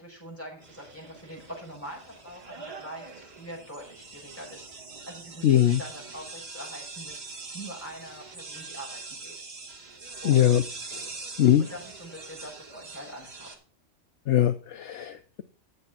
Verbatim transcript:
Ich würde schon sagen, dass es auf jeden Fall für den Otto-Normalverbraucher im Vergleich zu früher deutlich schwieriger ist. Also diesen mhm. Lebensstandard aufrechtzuerhalten mit nur einer Person, die arbeiten geht. Ja. Mhm. Und das ist so ein bisschen das, was euch halt anschaut. Ja.